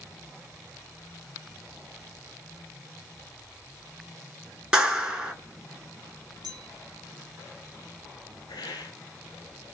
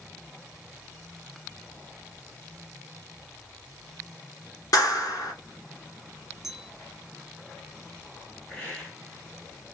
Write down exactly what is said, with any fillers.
(no speech)